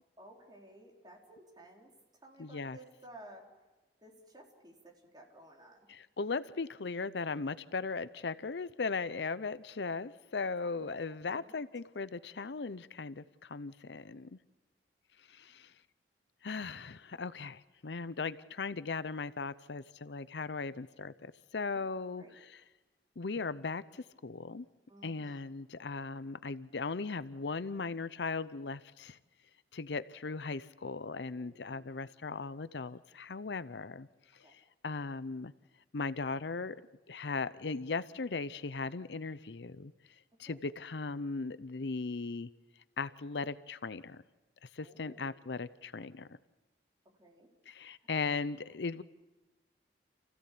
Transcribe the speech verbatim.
Okay, that's intense. Tell me about Yes. this, uh, this chess piece that you've got going on. Well, let's be clear that I'm much better at checkers than I am at chess. So that's, I think, where the challenge kind of comes in. Okay. I'm like trying to gather my thoughts as to like how do I even start this? So Right. we are back to school Mhm. and um, I d- only have one minor child left to get through high school, and uh, the rest are all adults. However, Okay. Um, my daughter had yesterday she had an interview to Okay. become the athletic trainer, assistant Oh, athletic trainer. okay. And it